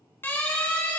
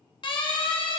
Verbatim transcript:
(no speech)